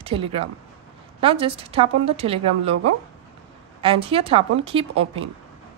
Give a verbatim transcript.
Telegram. Now just tap on the Telegram logo and here tap on Keep Open.